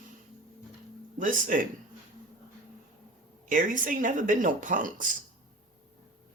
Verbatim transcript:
Listen, Aries ain't never been no punks.